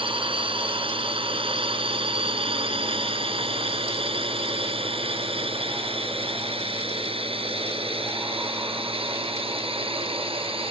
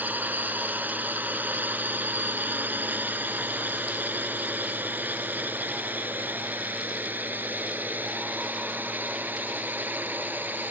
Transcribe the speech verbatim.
(no speech)